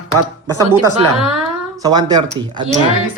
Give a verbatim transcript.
What? Basta o, butas diba? lang. Sa one thirty. At yes.